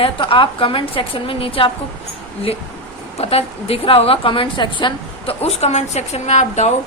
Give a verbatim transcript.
है तो आप कमेंट सेक्शन में नीचे आपको पता दिख रहा होगा कमेंट सेक्शन, तो उस कमेंट सेक्शन में आप डाउट